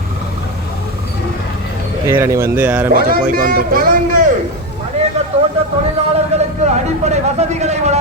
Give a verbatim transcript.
பேரணி வந்து ஆரம்பித்து போய் கொண்டிருக்கு. தொழிலாளர்களுக்கு அடிப்படை வசதிகளை